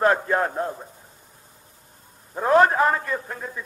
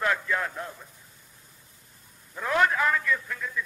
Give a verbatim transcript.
क्या नाम है। रोज आन के संगत